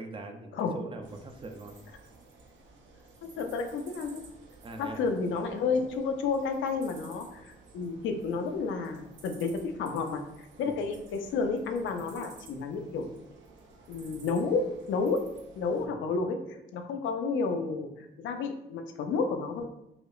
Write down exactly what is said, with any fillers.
Giá những cái chỗ nào có tháp sườn ngon? Tháp sườn ta lại không thích ăn. À, tháp sườn thì nó lại hơi chua chua cay cay mà nó thịt của nó rất là từng cái từng cái khảo ngọt mà. Thế là cái cái sườn ấy ăn vào nó là chỉ là những kiểu um, nấu nấu nấu hoặc là luộc ấy, nó không có nhiều gia vị mà chỉ có nước của nó thôi.